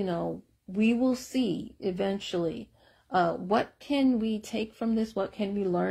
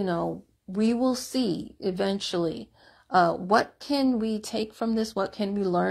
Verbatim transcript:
You know, we will see eventually uh, what can we take from this, what can we learn.